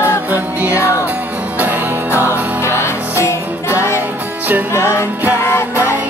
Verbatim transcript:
คนเดียวไม่ต้องการสิ่งใดจะนานแค่ไหน